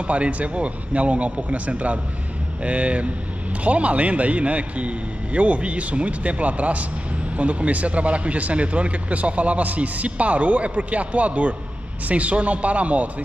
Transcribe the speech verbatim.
Parênteses, eu vou me alongar um pouco nessa entrada. É, rola uma lenda aí, né, que eu ouvi isso muito tempo lá atrás, quando eu comecei a trabalhar com injeção eletrônica, que o pessoal falava assim: se parou é porque é atuador, sensor não para a moto.